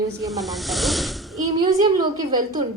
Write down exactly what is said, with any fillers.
Museum అని అంటారు. ఈ మ్యూజియంలోకి వెళ్తుంటే